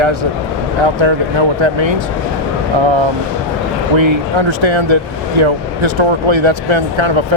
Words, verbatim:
Guys that out there that know what that means. Um, we understand that, you know, historically that's been kind of a